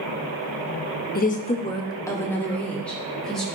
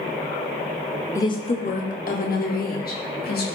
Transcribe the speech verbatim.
It is the work of another age.